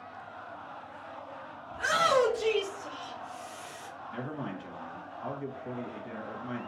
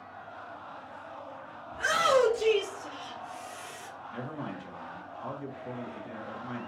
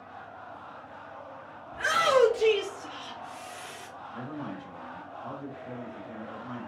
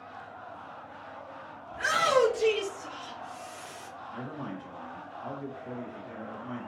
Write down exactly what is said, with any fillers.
Oh, jeez. Never mind, Joanne. I'll get Billy to get her.